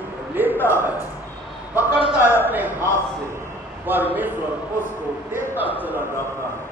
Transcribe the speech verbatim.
लेता है, पकड़ता है अपने हाथ से, परमेश्वर उसको देता चला जाता है।